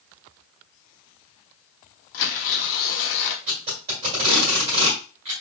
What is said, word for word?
(no speech)